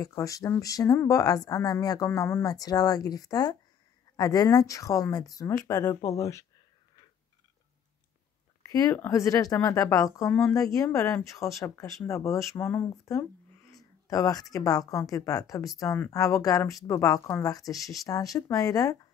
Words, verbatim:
کاشتم بشینم با از انم یکم نمون متریالا گرفته عدلنا çıkılmadızmış برای بالاش ki hazırda ben de balkonmondagiyim برای çıkal şapkaşım da بالاش monum gittim تا وقتی که بالکن که تابستان هوا گرم شد با بالکن وقتی شیشتن شد میره